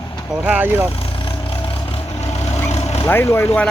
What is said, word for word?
เขาท่าอยู่หรอกไหลรวยรวย